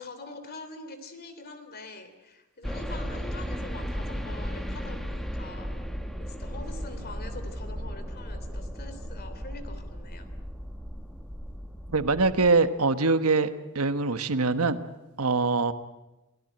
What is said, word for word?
자전거 타는 게 취미이긴 한데 이제 항상 현장에서만 자전거를 타다 보니까 진짜 허드슨 강에서도 자전거를 타면 진짜 스트레스가 풀릴 것 같네요. 네, 만약에 어, 뉴욕에 여행을 오시면은 어,